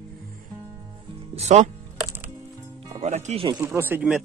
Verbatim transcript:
Só. Agora aqui, gente, um procedimento